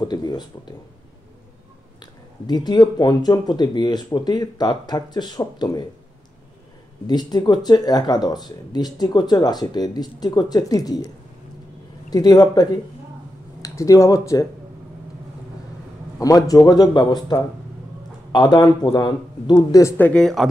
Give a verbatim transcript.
প্রতি বৃহস্পতি, দ্বিতীয় পঞ্চম প্রতি বৃহস্পতি, তার থাকছে সপ্তমে, দৃষ্টি করছে একাদশে, দৃষ্টি করছে রাশিতে, দৃষ্টি করছে তৃতীয়। তৃতীয় ভাবটা কি? তৃতীয় ভাব হচ্ছে আমার যোগাযোগ ব্যবস্থা, আদান প্রদান, দূর দেশ থেকে